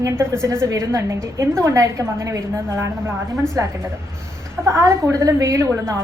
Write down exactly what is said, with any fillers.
ഇങ്ങനത്തെ ബിസിനസ് വരുന്നുണ്ടെങ്കിൽ എന്തുകൊണ്ടായിരിക്കും അങ്ങനെ വരുന്നത് എന്നുള്ളതാണ് നമ്മൾ ആദ്യം മനസ്സിലാക്കേണ്ടത്. അപ്പോൾ ആൾ കൂടുതലും വെയിൽ കൊള്ളുന്ന